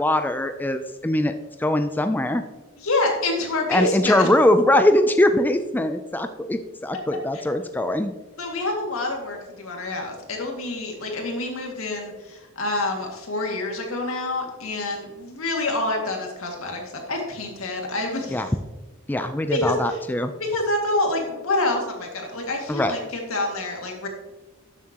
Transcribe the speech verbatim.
water is, I mean, it's going somewhere. Yeah, into our basement. And into our roof, right, into your basement. Exactly, exactly. That's where it's going. But we have a lot of work to do on our house. It'll be, like, I mean, we moved in um, four years ago now, and really all I've done is cosmetic stuff. I've painted. I've Yeah, yeah, we did because, all that too. Because that's all, like, what else am I going to, like, I can't, right. like, get down there, like,